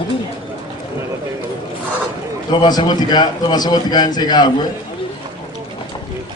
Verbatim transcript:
Toma segotika, toma segotika ensekagwe.